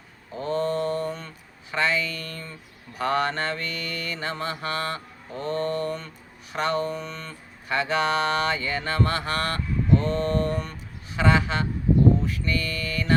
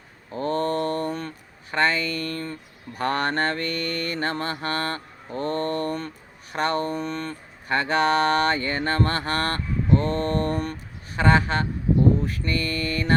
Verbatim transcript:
ఓం హ్రైం భానవే నమః. ఓం హ్రౌం ఖగాయ నమః. ఓం హ్రః పూష్ణే